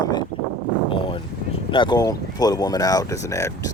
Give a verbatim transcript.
compliment on, not going to pull a woman out, this and that,